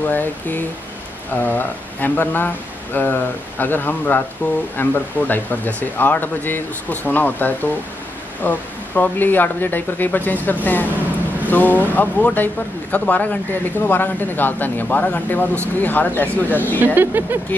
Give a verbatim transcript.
हुआ है कि एम्बर ना अगर हम रात को एम्बर को डाइपर जैसे आठ बजे उसको सोना होता है तो प्रॉब्ली आठ बजे डाइपर कई बार चेंज करते हैं। तो अब वो डाइपर लिखा तो बारह घंटे है लेकिन वो बारह घंटे निकालता नहीं है। बारह घंटे बाद उसकी हालत ऐसी हो जाती है कि